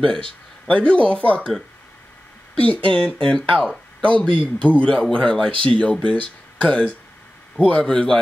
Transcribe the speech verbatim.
bitch. Like, if you gonna fuck her, be in and out. Don't be booed up with her like she your bitch. Cause whoever is like,